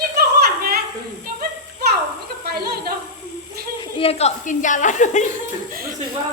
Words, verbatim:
กินกระหอนนะก็มันเป่ามันก็ไปเลยเนาะเอียเกาะกินยาละด้วยรู้สึกว่า